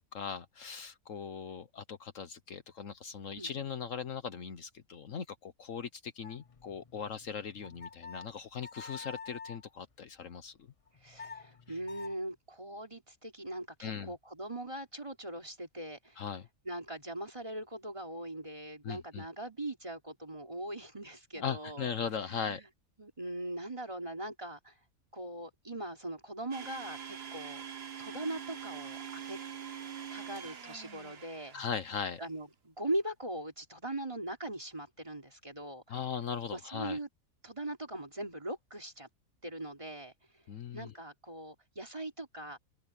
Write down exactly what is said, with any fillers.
か、こう、後片付けとか、なんかその一連の流れの中でもいいんですけど、何かこう効率的にこう終わらせられるようにみたいな、なんか他に工夫されてる点とかあったりされます？うーん、効率的、なんか結構うん。子供がちょろちょろしてて、はい。なんか邪魔されることが多いんで、なんかうんうん。長引いちゃうことも多いんですけあ、など、るほど、はい。ううーん、なんだろうな、なんか、こう、今その子供が結構戸棚とかを開けたがる年頃で、はいはい。あの、ゴミ箱をうち戸棚の中にしまってるんですけど、ああ、なるほど、ま、そうはい。いう戸棚とかも全部ロックしちゃってるので、うーん。なんかこう、野菜とか